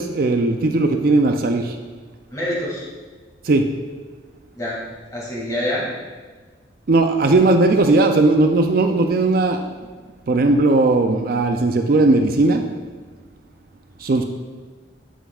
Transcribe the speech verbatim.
el título que tienen al salir. ¿Médicos? Sí. Ya, así, ya, ya. No, así es más médicos y ya, o sea, no, no, no, no tienen una, por ejemplo, a licenciatura en medicina, son